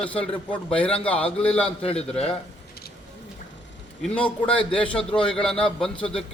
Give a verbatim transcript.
report ಬಹಿರಂಗ ಆಗಲಿಲ್ಲ ಅಂತ ಹೇಳಿದ್ರೆ ಇನ್ನೂ ಕೂಡ ದೇಶದ್ರೋಹಿಗಳನ್ನ ಬಂಧಿಸೋದಕ್ಕೆ